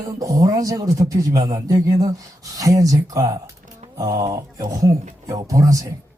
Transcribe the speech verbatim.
노란색으로 덮여지만은 여기에는 하얀색과 어, 요 홍, 요 보라색